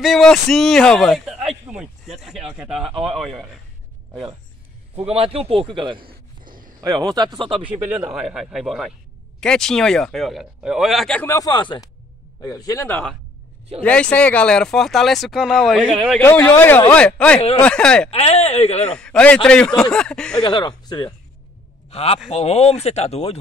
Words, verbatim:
Vem assim, rapaz. Ai, que mãe. Olha, olha, olha lá. Fuga mais do que um pouco, galera. Olha, vamos soltar o bichinho pra ele andar. Vai, vai, vai embora, vai. Quietinho aí, ó. Olha, galera. Olha, olha, quer comer alface? Olha, deixa ele andar. Deixa ele andar. E é isso aí, galera. Fortalece o canal aí. Olha, galera, olha, galera. Então, olha, olha, olha, olha. Aí, galera. Olha aí, treino. Olha, galera, ó. Pra você ver. Rapaz, homem, você tá doido?